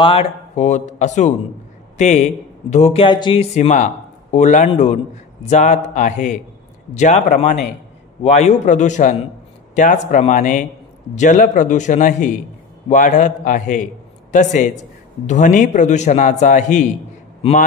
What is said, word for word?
वाढ होत असून ते धोक्याची सीमा ओलांडून जात आहे। ज्याप्रमाणे वायू प्रदूषण त्याचप्रमाणे जल प्रदूषणही वाढत आहे। तसेच ध्वनी प्रदूषणाचाही